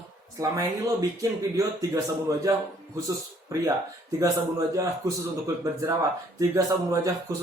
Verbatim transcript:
selama ini lo bikin video tiga sabun wajah khusus pria, tiga sabun wajah khusus untuk kulit berjerawat, tiga sabun wajah khusus